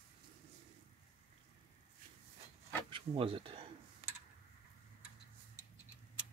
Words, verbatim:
Which one was it?